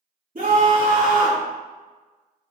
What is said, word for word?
(no speech)